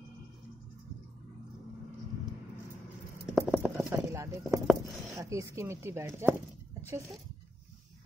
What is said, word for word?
थोड़ा सा हिला देते हैं ताकि इसकी मिट्टी बैठ जाए अच्छे से।